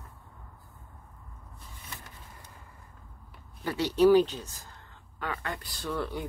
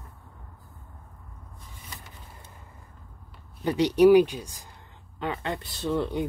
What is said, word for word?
But the images are absolutely